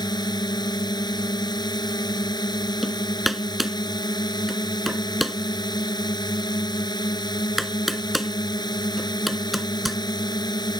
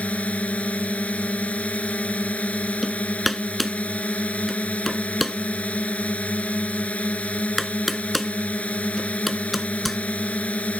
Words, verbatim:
(no speech)